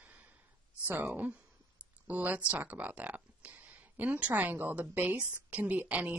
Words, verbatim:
So let's talk about that. In a triangle, the base can be any